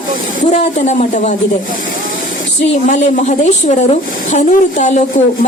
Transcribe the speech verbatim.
ಪುರಾತನ ಮಠವಾಗಿದೆ. ಶ್ರೀ ಮಲೆ ಮಹದೇಶ್ವರರು ಹನೂರು ತಾಲೂಕು